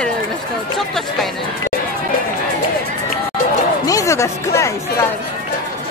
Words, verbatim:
の人ちょっとしかいない。人数が少ないイスラエル。